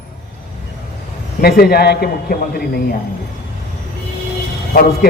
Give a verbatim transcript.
message आया कि मुख्यमंत्री नहीं आएंगे और उसके